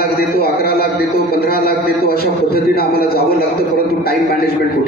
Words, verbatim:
लाख देतो, अकरा लाख देतो, पंधरा लाख देतो, अशा पद्धतीने आम्हाला जावं लागतं, परंतु टाइम मॅनेजमेंट